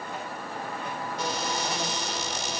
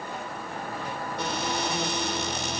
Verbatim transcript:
(no speech)